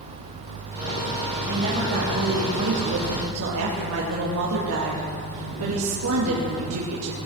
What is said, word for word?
I never got really acquainted with him until after my little mother died, but he's splendid when we do get to